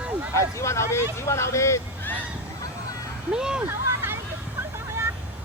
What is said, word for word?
係指翻後邊，指翻後邊。咩？